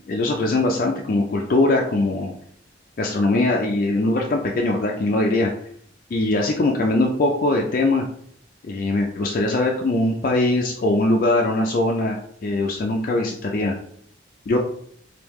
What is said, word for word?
Ellos ofrecen bastante, como cultura, como gastronomía, y en un lugar tan pequeño, ¿verdad? ¿Quién lo diría? Y así como cambiando un poco de tema, eh, me gustaría saber como un país o un lugar, una zona que usted nunca visitaría. Yo